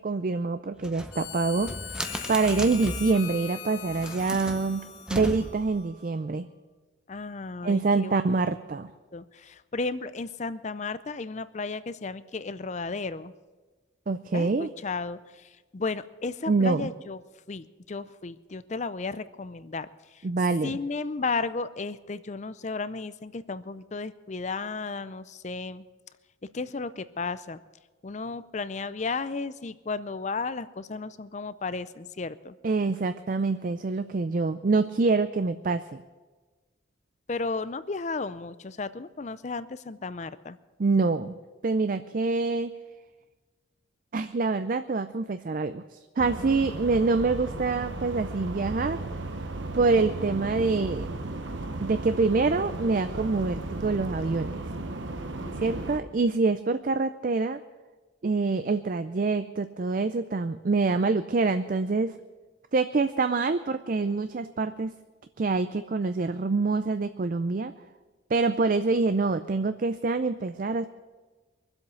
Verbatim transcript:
confirmado porque ya está pago para ir en diciembre, ir a pasar allá velitas en diciembre. Ah, en Santa Marta. Por ejemplo, en Santa Marta hay una playa que se llama que El Rodadero. Ok. ¿Has escuchado? Bueno, esa playa no. yo fui, yo fui, yo te la voy a recomendar. Vale. Sin embargo, este, yo no sé, ahora me dicen que está un poquito descuidada, no sé. Es que eso es lo que pasa. Uno planea viajes y cuando va las cosas no son como parecen, ¿cierto? Exactamente, eso es lo que yo no quiero que me pase. Pero no has viajado mucho, o sea, tú no conoces antes Santa Marta. No, pues mira que, ay, la verdad te voy a confesar algo. Así me, no me gusta pues así viajar por el tema de, de que primero me da como vértigo los aviones, ¿cierto? Y si es por carretera, eh, el trayecto, todo eso tam, me da maluquera, entonces sé que está mal porque hay muchas partes que hay que conocer hermosas de Colombia, pero por eso dije, no, tengo que este año empezar a